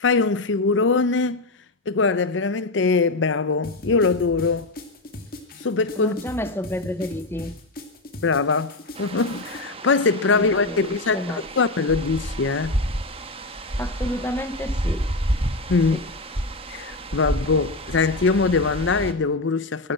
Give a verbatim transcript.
Fai un figurone e guarda, è veramente bravo. Io lo adoro. Super Non ci ho messo tra i preferiti. brava. Poi se provi qualche ricetta No, tua me lo dici, eh? assolutamente sì. Mm. Vabbè, senti, io mo devo andare e devo pure uscire a fare